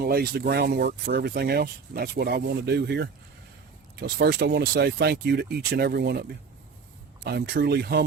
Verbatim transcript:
lays the groundwork for everything else. And that's what I want to do here. Because first I want to say thank you to each and every one of you. I'm truly humbled.